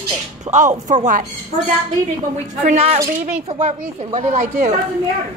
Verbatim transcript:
Oh, for what? For not leaving when we told you. For not leaving? For what reason? What did I do? It doesn't matter.